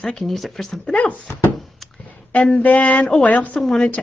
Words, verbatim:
I can use it for something else. And then, oh, I also wanted to